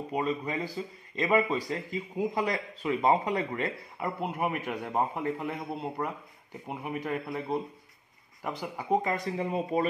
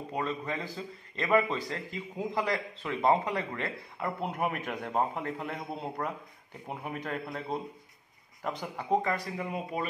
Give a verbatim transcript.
ওপৰলৈ ঘূৰাই লৈছো এবাৰ কৈছে কি সোঁফালে সৰি বাওঁফালে ঘূৰে আৰু পোন্ধৰ মিটাৰ যায় বাওঁফালে এফালে হ'ব মোৰ পৰা তে পোন্ধৰ মিটাৰ এফালে গ'ল তাৰপিছত আকৌ কাৰ সিগনেল মই ওপৰলৈ